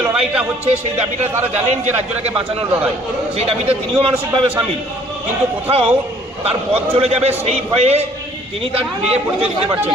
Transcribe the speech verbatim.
লড়াইটা হচ্ছে সেই দাবিটা তারা জানেন যে রাজ্যটাকে বাঁচানোর লড়াই, সেই দাবিতে তিনিও মানসিকভাবে সামিল, কিন্তু কোথাও তার পথ চলে যাবে সেই ভয়ে তিনি তার নিজের পরিচয় দিতে পারছেন।